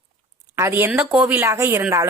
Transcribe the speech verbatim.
அது எந்த கோவிலாக இருந்தாலும்